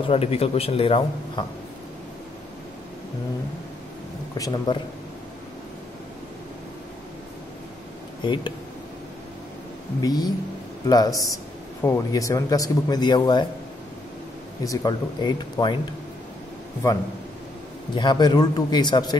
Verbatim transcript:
थोड़ा difficult question ले रहा हूँ। हाँ, question number eight, B plus four, ये सेवन क्लास की बुक में दिया हुआ है, is equal to eight point one. यहाँ पे रूल टू के हिसाब से